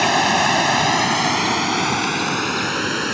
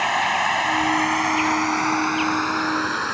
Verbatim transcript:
(no speech)